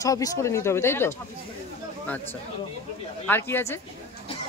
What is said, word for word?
ছ পিস করে নিতে হবে তাই তো? আচ্ছা, আর কি আছে?